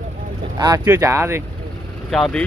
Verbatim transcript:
À chưa trả gì. Chờ tí